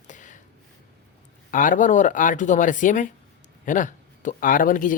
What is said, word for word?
are one और are to तो हमारे सेम है है ना, तो आर वन की